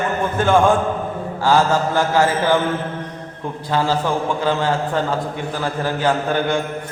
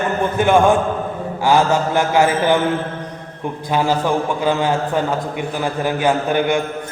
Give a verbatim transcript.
आपण पोहोचलेलो आहोत। आज आपला कार्यक्रम खूप छान असा उपक्रम आहे आजचा नाचू कीर्तनाचे रंगे अंतर्गत।